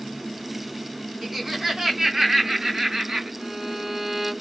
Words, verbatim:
(no speech)